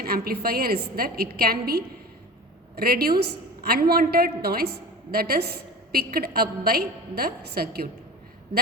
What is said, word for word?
amplifier is that it can be reduce unwanted noise that is picked up by the circuit.